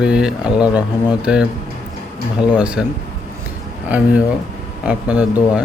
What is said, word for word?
আল্লাহর রহমতে ভালো আছেন। আমিও আপনাদের দোয়ায়